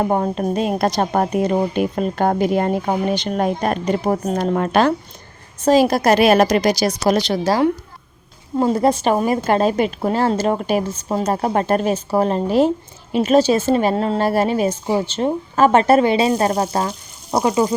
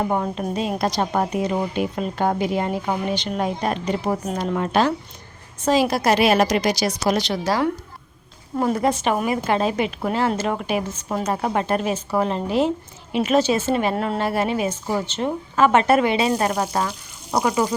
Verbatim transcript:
బాగుంటుంది. ఇంకా చపాతీ, రోటీ, ఫుల్కా, బిర్యానీ కాంబినేషన్లో అయితే అదిరిపోతుంది అనమాట. సో ఇంకా కర్రీ ఎలా ప్రిపేర్ చేసుకోవాలో చూద్దాం. ముందుగా స్టవ్ మీద కడాయి పెట్టుకుని అందులో ఒక టేబుల్ స్పూన్ దాకా బటర్ వేసుకోవాలండి. ఇంట్లో చేసిన వెన్న ఉన్నా కానీ వేసుకోవచ్చు. ఆ బటర్ వేడైన తర్వాత ఒక టూ